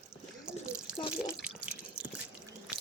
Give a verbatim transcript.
Love you.